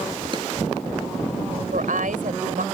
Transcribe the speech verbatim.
Her eyes and